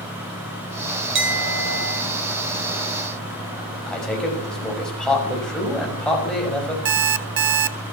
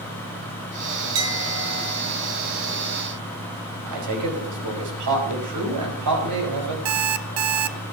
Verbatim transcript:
I take it this book is partly true and partly an effort